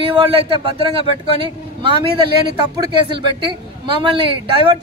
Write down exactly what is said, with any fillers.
ఈ వాళ్ళు అయితే భద్రంగా పెట్టుకొని మా మీద లేని తప్పుడు కేసులు పెట్టి మమ్మల్ని డైవర్ట్